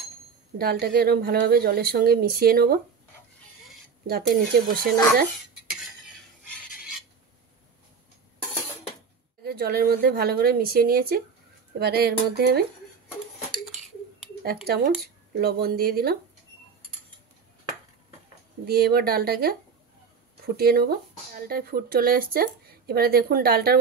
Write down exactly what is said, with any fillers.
ডালটাকে এরকম ভালোভাবে জলের সঙ্গে মিশিয়ে নেব যাতে নিচে বসে না যায়। জলের মধ্যে ভালো করে মিশিয়ে নিয়েছি। এবারে এর মধ্যে আমি এক চামচ লবণ দিয়ে দিলাম, দিয়ে এবার ডালটাকে ফুটিয়ে নেব। ডালটায় ফুট চলে এসছে। এবারে দেখুন ডালটার